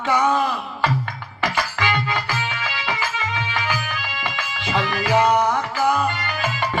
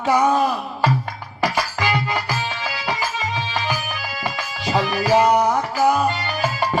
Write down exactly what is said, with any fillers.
छलिया का